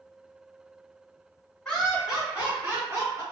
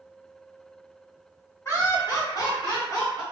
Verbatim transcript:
(no speech)